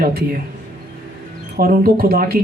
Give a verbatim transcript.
जाती है और उनको खुदा की